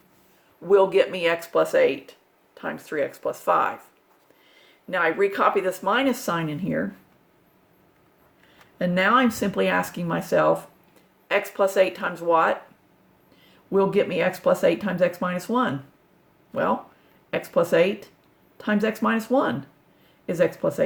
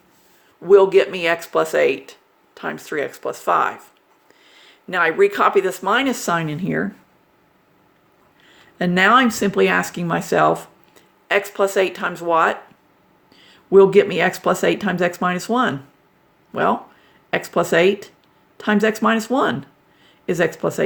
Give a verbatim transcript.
will get me x plus eight times three x plus five. Now I recopy this minus sign in here. And now I'm simply asking myself, x plus eight times what will get me x plus eight times x minus one? Well, x plus eight times x minus one is x plus eight.